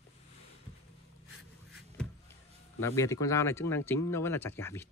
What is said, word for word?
Đặc biệt thì con dao này chức năng chính nó vẫn là chặt gà vịt.